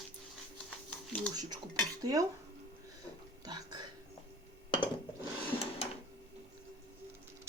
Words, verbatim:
Юшечку пустив. Так.